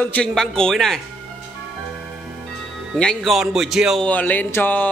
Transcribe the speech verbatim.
Chương trình băng cối này nhanh gọn buổi chiều lên cho